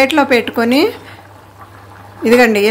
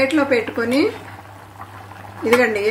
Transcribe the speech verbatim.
ప్లేట్లో పెట్టుకొని ఇదిగండి